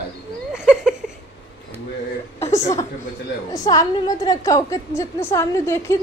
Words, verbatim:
सामने मत रखा हो, जितना सामने देखी